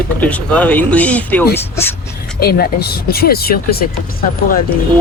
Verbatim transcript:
Je vais, mais c'est oui. Et là, je suis sûre que c'est comme ça pour aller.